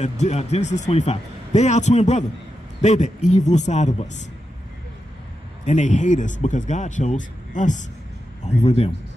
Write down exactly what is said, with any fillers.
Uh, Genesis twenty-five. They are our twin brother. They're the evil side of us. And they hate us because God chose us over them.